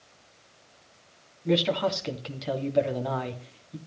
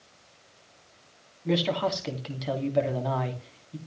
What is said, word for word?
Mister Hoskin can tell you better than I.